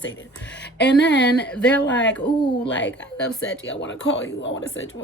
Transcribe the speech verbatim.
And then they're like, ooh, like, I love Sedgy. I want to call you. I want to send you